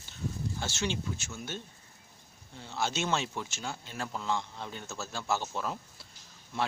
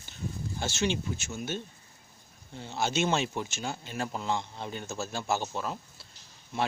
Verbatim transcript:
அஸ்வினி பூச்சி வந்து அதிகமாகி போச்சுன்னா என்ன பண்ணலாம் அப்படின்றத பற்றி தான் பார்க்க போகிறோம்.